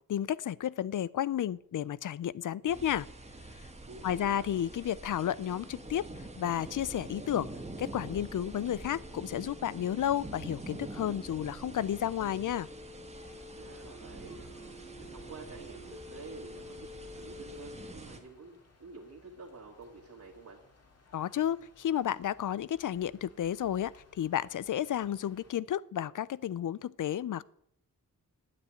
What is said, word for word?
tìm cách giải quyết vấn đề quanh mình để mà trải nghiệm gián tiếp nha. Ngoài ra thì cái việc thảo luận nhóm trực tiếp và chia sẻ ý tưởng, kết quả nghiên cứu với người khác cũng sẽ giúp bạn nhớ lâu và hiểu kiến thức hơn dù là không cần đi ra ngoài nha. Thông qua trải nghiệm thực tế thì kiến thức hơn mà nhưng ứng ứng dụng kiến thức đó vào công việc sau này không bạn? Có chứ, khi mà bạn đã có những cái trải nghiệm thực tế rồi á thì bạn sẽ dễ dàng dùng cái kiến thức vào các cái tình huống thực tế mà